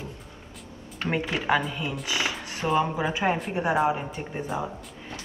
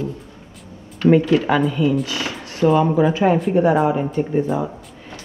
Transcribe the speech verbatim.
make it unhinge. So I'm gonna try and figure that out and take this out.